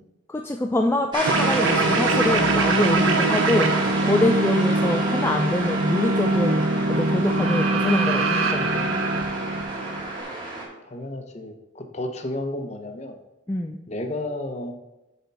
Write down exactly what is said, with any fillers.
그치. 그 법망을 빠져나가는 것이 사실은 나도 얘기도 하고 거대 기업에서 하면 안 되는 윤리적인 어떤 도덕관념을 벗어난 거라고 생각하거든. 당연하지. 그 더 중요한 건 뭐냐면 음. 내가